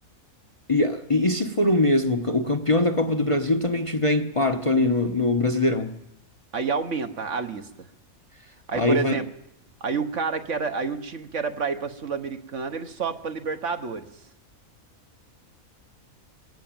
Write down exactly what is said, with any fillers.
E, e, e se for o mesmo, o campeão da Copa do Brasil também tiver em quarto ali no, no Brasileirão? Aí aumenta a lista. Aí, por Aí vai. exemplo, aí o cara que era, aí o time que era pra ir pra Sul-Americana, ele sobe pra Libertadores.